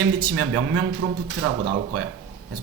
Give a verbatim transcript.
엠디 치면 명령 프롬프트라고 나올 거예요. 그래서